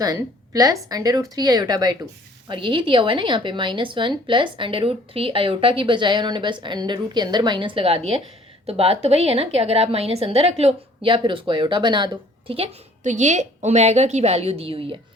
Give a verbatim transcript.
One plus under root three iota by two, और यही दिया हुआ है ना यहाँ पे minus one plus under root three iota की बजाय उन्होंने बस अंडर रूट के अंदर माइनस लगा दिया है। तो बात तो वही है ना कि अगर आप माइनस अंदर रख लो या फिर उसको आयोटा बना दो, ठीक है। तो ये ओमेगा की वैल्यू दी हुई है।